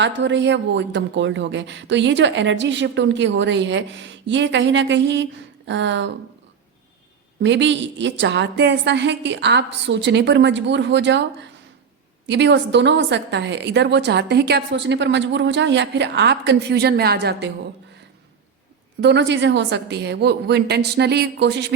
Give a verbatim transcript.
बात हो रही है वो एकदम कोल्ड हो गए। तो ये जो एनर्जी शिफ्ट उनकी हो रही है ये कहीं ना कहीं मे बी ये चाहते ऐसा है कि आप सोचने पर मजबूर हो जाओ। ये भी हो, दोनों हो सकता है। इधर वो चाहते हैं कि आप सोचने पर मजबूर हो जाओ या फिर आप कंफ्यूजन में आ जाते हो। दोनों चीज़ें हो सकती है। वो वो इंटेंशनली कोशिश